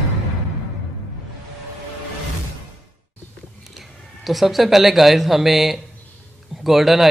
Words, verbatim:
तो सबसे पहले गाइस हमें गोल्डन